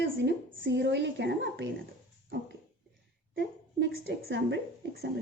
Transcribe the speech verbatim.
നും സീറോയിലേക്കാണ് മാപ്പ് ചെയ്യുന്നത്. Okay, then next example example